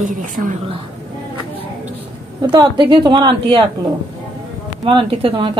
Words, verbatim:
দেখছো এগুলো? ও তো অর্ধেক তোমার আন্টি আঁকলো, আমার আন্টি তো তোমার